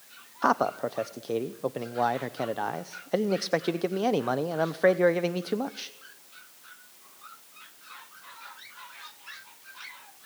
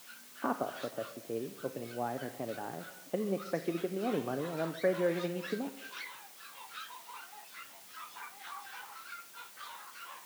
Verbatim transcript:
Papa, protested Katie, opening wide her candid eyes. I didn't expect you to give me any money, and I'm afraid you are giving me too much.